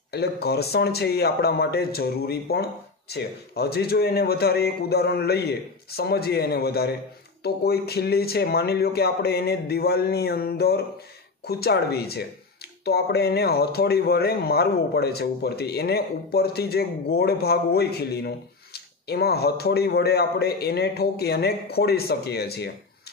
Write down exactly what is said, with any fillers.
એટલે ઘર્ષણ છે એ આપણા માટે જરૂરી પણ છે। હજી જો એને વધારે એક ઉદાહરણ લઈએ, સમજીએ એને વધારે, તો કોઈ ખીલ્લી છે, માની લ્યો કે આપણે એને દિવાલની અંદર ખૂંચાડવી છે, તો આપણે એને હથોડી વડે મારવું પડે છે ઉપરથી। એને ઉપરથી જે ગોળ ભાગ હોય ખીલીનો, એમાં હથોડી વડે આપણે એને ઠોકી અને ખોડી શકીએ છીએ।